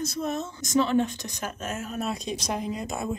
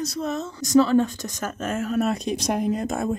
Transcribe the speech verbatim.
as well. It's not enough to set though. I know I keep saying it, but I wish